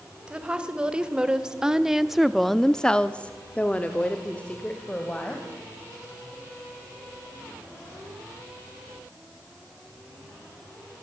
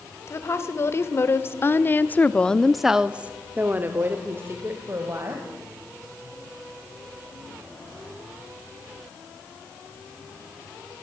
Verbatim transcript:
The possibility of motives unanswerable in themselves. Though one avoided the secret for a while.